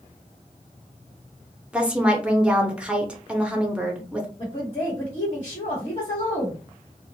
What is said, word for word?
Thus he might bring down the kite and the hummingbird with, "But good day, good evening, Shirov, leave us alone."